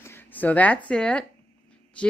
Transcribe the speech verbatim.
So that's it.